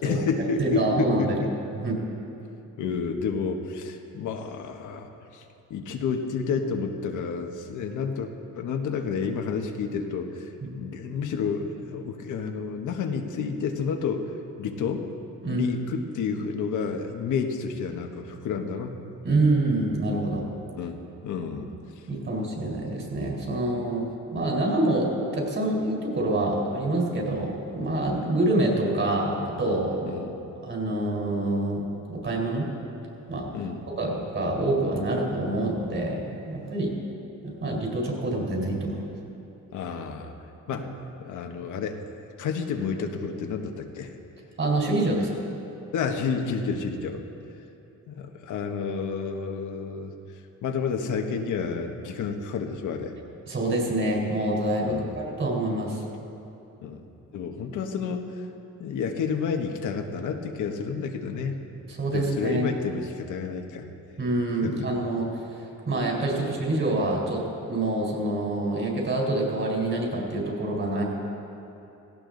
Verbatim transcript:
っていうのは思うんだけど。うん。うん、でも、まあ、一度行ってみたいと思ったから、えなんと、なんとなくね、今話聞いてると、むしろ、あの、那覇に着いて、その後、離島うん。に行くっていうのが、イメージとしてはなんか膨らんだな。うん、なるほど。うん、うん、いいかもしれないですね。その、まあ、長野もたくさんいいところはありますけど、まあ、グルメとか、あと、うん、あのーお買い物、まあ、うん。とかが多くはなると思うので、やっぱり、まあ、離島直行でも全然いいと思います。ああ、まあ、あの、あれ、火事で燃えたところって何だったっけ？あの、首里城です。あ、首里城、首里城。あのまだまだ再建には時間かかるでしょ、あれ。そうですね。もうだいぶかかるとは思います。うん。でも本当はその、焼ける前に行きたかったなって気がするんだけどね。そうででもそれは今すね。言っても仕方がないか。うん、あの、まあやっぱりちょっと首里城はちょっともうその焼けた後で代わりに何かっていうところがない